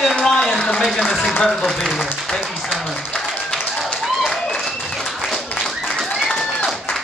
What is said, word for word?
and Ryan for making this incredible video. Thank you so much.